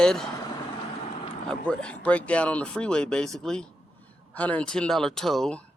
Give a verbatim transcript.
I break down on the freeway basically, one hundred ten dollar tow.